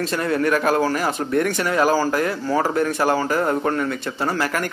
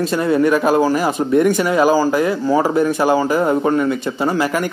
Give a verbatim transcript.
Bearings అనేవి ఎన్ని రకాలుగా ఉన్నాయి, అసలు బేరింగ్స్ అనేవి ఎలా ఉంటాయి, మోటార్ బేరింగ్స్ ఎలా ఉంటాయో అవి కూడా నేను మీకు చెప్తాను. మెకానిక్